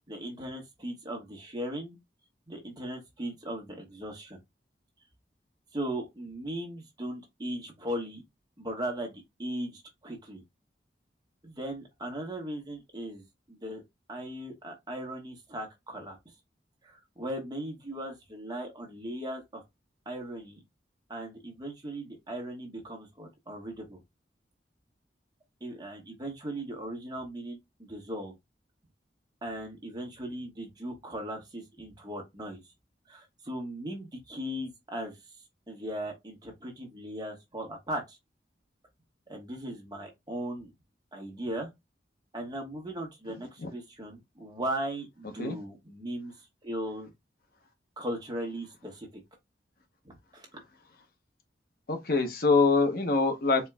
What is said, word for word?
the internet speeds of the sharing, the internet speeds of the exhaustion. So memes don't age poorly, but rather they aged quickly. Then another reason is the ir- uh, irony stack collapse, where many viewers rely on layers of irony and eventually the irony becomes what? Unreadable. E- And eventually the original meaning dissolves and eventually the joke collapses into what? Noise. So meme decays as their interpretive layers fall apart. And this is my own idea. And now moving on to the next question, why Okay. do memes feel culturally specific? Okay, so you know, like